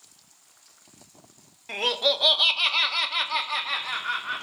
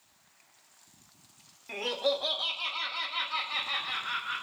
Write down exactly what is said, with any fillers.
(no speech)